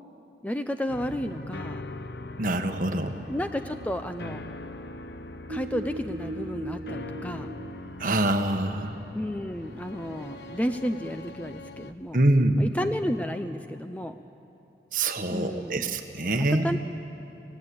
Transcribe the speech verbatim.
やり方が悪いのか、なるほど。なんかちょっとあの回答できてない部分があったりとか、ああ、うん、あの電子レンジやるときはですけども、うまあ、ん。炒めるんならいいんですけども、うそうでん、す温めね。